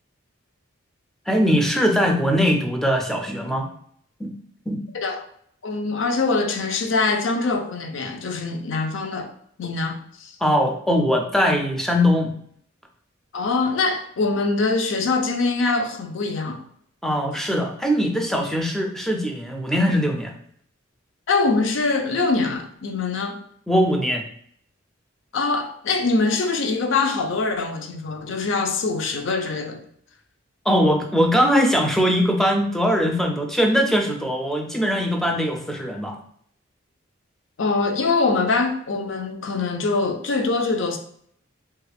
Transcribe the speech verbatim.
哎，你是在国内读的小学吗？对的，嗯，而且我的城市在江浙沪那边，就是南方的。你呢？哦哦，我在山东。哦，那我们的学校经历应该很不一样。哦，是的。哎，你的小学是是几年？五年还是六年？哎，我们是六年啊，你们呢？我五年。哦，那你们是不是一个班好多人？我听说就是要四五十个之类的。哦，我我刚还想说一个班多少人算多，确那确实多，我基本上一个班得有四十人吧。呃，因为我们班我们可能就最多最多。